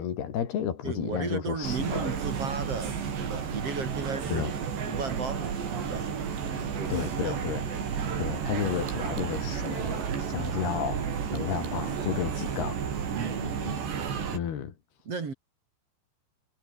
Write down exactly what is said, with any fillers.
一点，但这个补给站就是我这个都是民众自发的，对吧？你这个应该是不按包，对对对，对，它这个主要就是水、香蕉、能量棒，就这几个。嗯，那你。